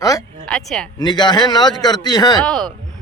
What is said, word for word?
अच्छा, निगाहें नाज करती हैं।